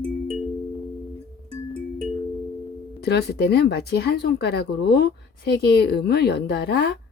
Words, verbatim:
들었을 때는 마치 한 손가락으로 세 개의 음을 연달아